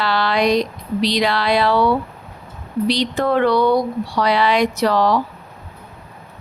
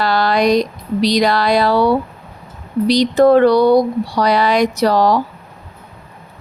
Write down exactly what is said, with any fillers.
আয় বিরায়ও বিতরোগ ভয়ায় চ